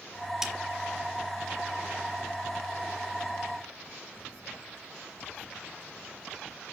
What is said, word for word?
(no speech)